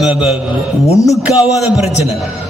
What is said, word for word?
ஒண்ணுக்காவாத பிரச்சனை.